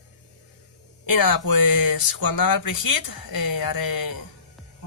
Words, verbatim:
Y nada, pues cuando haga el preheat eh, haré